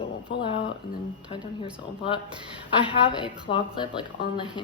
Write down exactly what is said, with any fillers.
so it won't fall out, and then tie down here so it won't fall out. I have a claw clip like on the